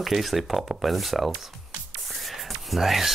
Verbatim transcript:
Okay, so they pop up by themselves. Nice.